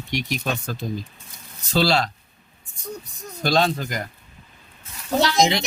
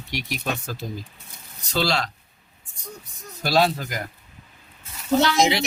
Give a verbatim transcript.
কি কি করছো তুমি? ছোলা ছোলা আনছো কে?